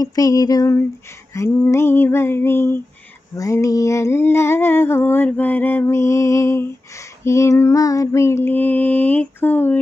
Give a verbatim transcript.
பெறும் அன்னை வழி வழி அல்ல ஓர் வரமே என் மார்பிலே